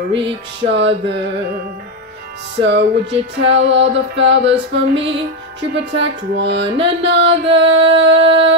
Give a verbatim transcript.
each other. So would you tell all the fellas for me to protect one another?